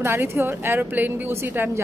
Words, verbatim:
बना रही थी और एरोप्लेन भी उसी टाइम